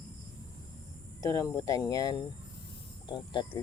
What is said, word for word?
Ito rambutan yan. Ito tatlo.